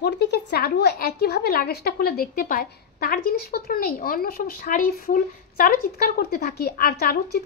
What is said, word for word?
ওরদিকে চারুও একইভাবে লাগেজটা খুলে দেখতে পায় তার জিনিসপত্র নেই। অন্য সব শাড়ি ফুল। চারু চিৎকার করতে থাকে আর চারুর চিৎকার